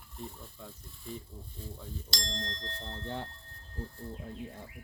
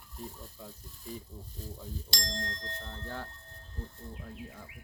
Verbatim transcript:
ติวปาสิทธิอุอูอายิโอนโมพุทธายะอุอูอายิอา